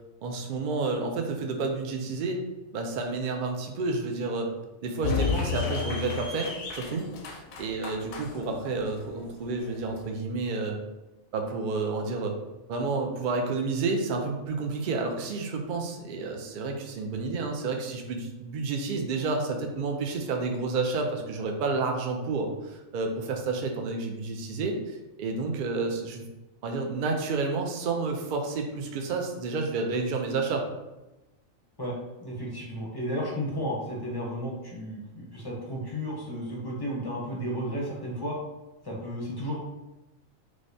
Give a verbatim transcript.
En ce moment, heu, en fait, le fait de pas budgétiser, bah, ça m'énerve un petit peu. Je veux dire, heu, des fois je dépense et après je regrette après, surtout et heu, du coup pour après, heu, tr trouver, je veux dire entre guillemets, heu, bah, pour, heu, on va dire, heu, vraiment pouvoir économiser, c'est un peu plus compliqué. Alors que si je pense et heu, c'est vrai que c'est une bonne idée, hein, c'est vrai que si je budg budgétise déjà, ça va peut-être m'empêcher de faire des gros achats parce que j'aurais pas l'argent pour, heu, pour faire cet achat étant donné que j'ai budgétisé et donc heu, s je on va dire naturellement, sans me forcer plus que ça, s déjà je vais réduire mes achats. Ouais, effectivement et d'ailleurs je comprends, hein, cet énervement que tu que que ça te procure, ce ce côté où tu as un peu des regrets certaines fois, ça peut c'est toujours